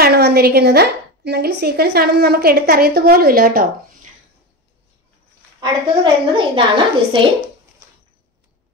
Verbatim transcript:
ആണ് വന്നിരിക്കുന്നത്. എന്നെങ്കിൽ സീക്വൻസ് ആണെന്ന് നമുക്ക് എടുത്തറിയത്ത് പോലും ഇല്ല കേട്ടോ. അടുത്തത് വരുന്നത് ഇതാണ് ഡിസൈൻ.